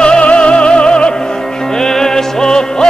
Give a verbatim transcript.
sceso